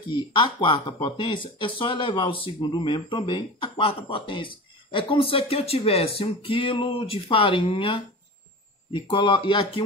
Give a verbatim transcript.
aqui a quarta potência, é só elevar o segundo membro também à quarta potência. É como se aqui eu tivesse um quilo de farinha e, colo... e aqui